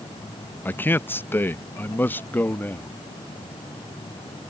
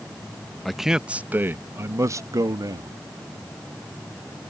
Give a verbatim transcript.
I can't stay. I must go now.